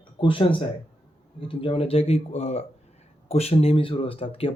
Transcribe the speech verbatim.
questions आहे की तुमच्या मनात ज्या काही क्वेश्चन नेहमी सुरू असतात की